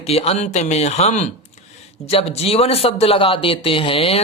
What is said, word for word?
के अंत में हम जब जीवन शब्द लगा देते हैं